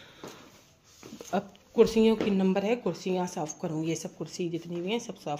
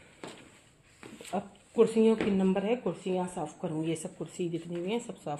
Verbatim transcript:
अब कुर्सियों की नंबर है, कुर्सियाँ साफ़ करूँगी, ये सब कुर्सी जितनी भी हैं सब साफ़